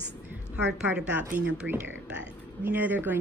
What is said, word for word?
Hard part about being a breeder, but we know they're going